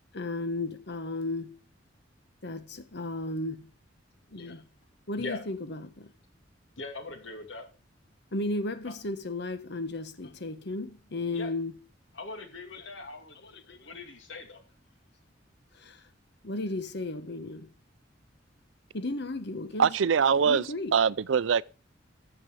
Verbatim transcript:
and um, that um, yeah. What do you Yeah. think about that? Yeah, I would agree with that. I mean, it Uh, represents a life unjustly taken, yeah, and I would agree with that. I would. What did he say though? what did he say, Albanian? He didn't argue against Actually, it. I He was agreed. uh, because like